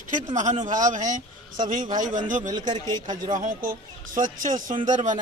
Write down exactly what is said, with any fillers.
स्थित महानुभाव हैं, सभी भाई बंधु मिलकर के खजुराहों को स्वच्छ सुंदर बना